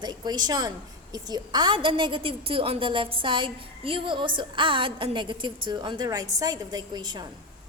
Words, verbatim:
the equation. If you add a negative two on the left side, you will also add a negative two on the right side of the equation.